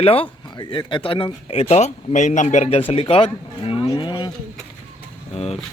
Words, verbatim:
Hello? Ito anong ito? May number diyan sa likod? Hmm. Okay.